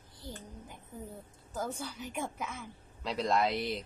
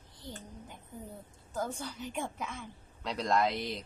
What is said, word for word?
เห็นแต่คือตัวสอบไม่กลับด้านไม่เป็นไร